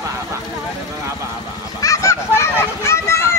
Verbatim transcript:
Abah, abah, abah, abah, abah.